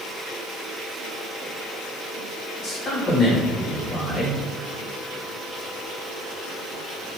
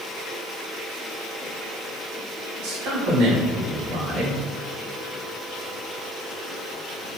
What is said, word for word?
Stop and then multiply.